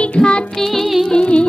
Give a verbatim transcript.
खाते